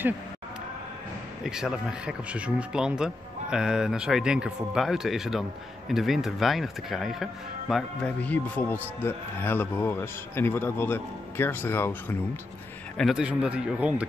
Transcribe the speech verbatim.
Ik zelf ben gek op seizoensplanten. Uh, dan zou je denken, voor buiten is er dan in de winter weinig te krijgen. Maar we hebben hier bijvoorbeeld de Helleborus. En die wordt ook wel de kerstroos genoemd. En dat is omdat hij rond de